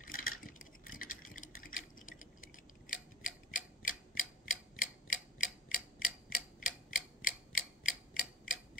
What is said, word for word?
(no speech)